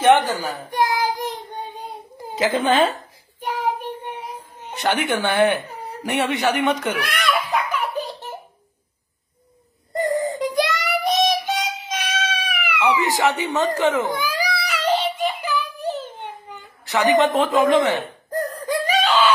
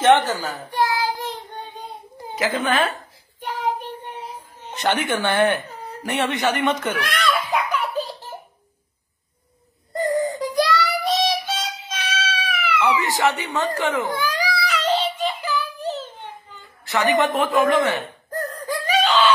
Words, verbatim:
क्या करना है? क्या करना है? शादी करना है? नहीं, अभी शादी मत करो। अभी शादी मत करो। शादी के बाद बहुत प्रॉब्लम है।